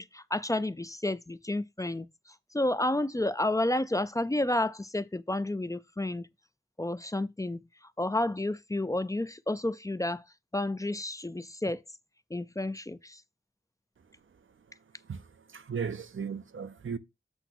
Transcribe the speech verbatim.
actually be set between friends. So I want to I would like to ask, have you ever had to set a boundary with a friend or something? Or how do you feel, or do you also feel that boundaries should be set in friendships? Yes, yes, I feel.